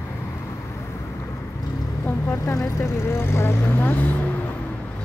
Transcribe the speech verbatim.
Compartan este video para que más